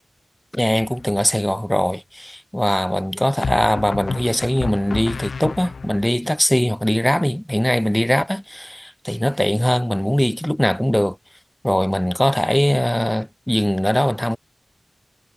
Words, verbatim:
Nhà em cũng từng ở Sài Gòn rồi, và mình có thể mà mình bây giờ sử như mình đi tự túc á, mình đi taxi hoặc là đi Grab đi, hiện nay mình đi Grab á thì nó tiện hơn, mình muốn đi lúc nào cũng được, rồi mình có thể ờ, dừng ở đó mình thăm